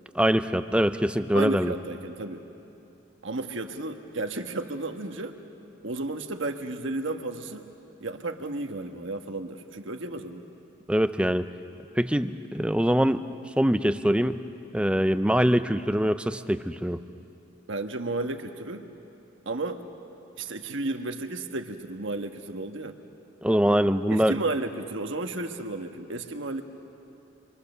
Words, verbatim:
Aynı fiyatta, evet, kesinlikle öyle Aynı derler. fiyattayken tabii. Ama fiyatını gerçek fiyatlarını alınca o zaman işte belki yüzde elliden fazlası ya apartman iyi galiba ya falan der. Çünkü ödeyemez onu. Evet yani. Peki e, o zaman son bir kez sorayım. E, mahalle kültürü mü yoksa site kültürü mü? Bence mahalle kültürü ama işte iki bin yirmi beşteki site kültürü, mahalle kültürü oldu ya. O zaman aynen bunlar... Eski mahalle kültürü. O zaman şöyle sıralama yapayım. Eski mahalle